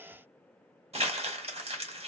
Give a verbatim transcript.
(no speech)